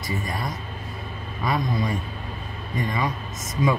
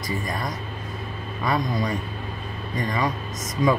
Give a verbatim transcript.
Do that. I'm only, you know, smoke.